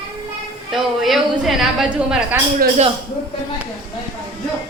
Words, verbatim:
તો એવું છે ને આ બાજુ અમારા કાનુડો જો